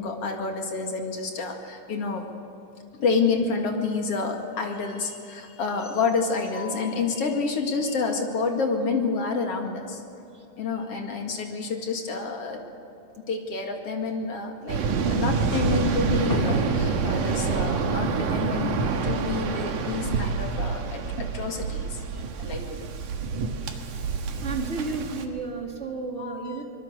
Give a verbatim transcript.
go- our goddesses and just uh, you know praying in front of these uh, idols, uh, goddess idols, and instead we should just uh, support the women who are around us, you know, and instead we should just uh, take care of them and uh, like not pretending to be uh, uh, this, uh, not pretending to be the- these kind of uh, at- atrocities like. Absolutely. Uh, so, uh, you know,